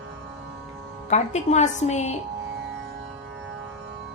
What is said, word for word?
कार्तिक मास में